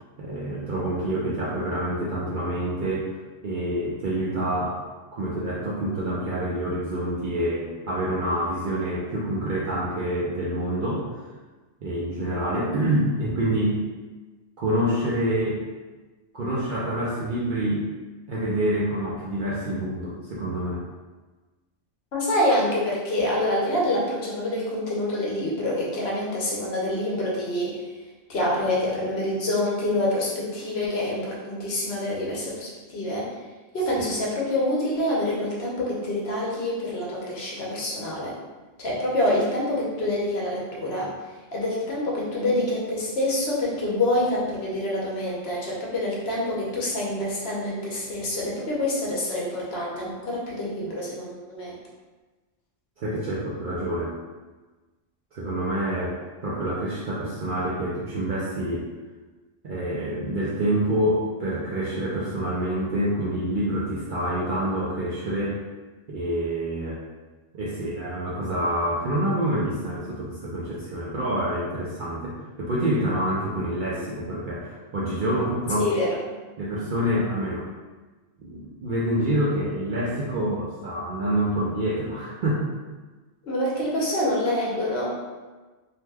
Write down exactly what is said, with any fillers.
Ehm, trovo anch'io che ti apre veramente tanto la mente e ti aiuta, come ti ho detto, appunto ad ampliare gli orizzonti e avere una visione più concreta anche del mondo e in generale. E quindi conoscere conoscere attraverso i libri è vedere con occhi diversi il mondo, secondo me. Ma sai anche perché allora, al di là dell'approccio proprio del contenuto del libro, che chiaramente a seconda del libro ti ti apre ti apre nuovi orizzonti, nuove prospettive, che è importantissimo avere diverse prospettive, io penso sia proprio utile avere quel tempo che ti ritagli per la tua crescita personale. Cioè, proprio il tempo che tu dedichi alla lettura è del tempo che tu dedichi a te stesso perché vuoi far progredire la tua mente, cioè proprio del tempo che tu stai investendo in te stesso, ed è proprio questo ad essere importante, ancora più del libro, secondo me. Sai che c'hai proprio ragione. Secondo me è proprio la crescita personale che tu ci investi eh, del tempo per crescere personalmente, quindi il libro ti sta aiutando a crescere e, e sì, è una cosa che non avevo mai vista sotto questa concezione, però è interessante. E poi ti aiutano anche con il lessico, perché oggigiorno Sì, purtroppo vero. le persone, almeno vedo in giro che il lessico sta andando un po' indietro. Ma perché le persone non leggono?